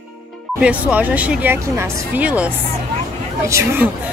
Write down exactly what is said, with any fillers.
Pessoal, já cheguei aqui nas filas e tipo,